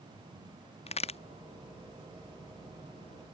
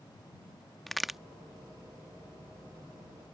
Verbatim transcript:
(no speech)